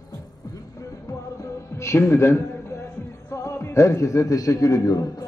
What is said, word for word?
Şimdiden herkese teşekkür ediyorum.